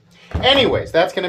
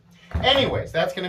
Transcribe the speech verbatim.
Anyways, that's going to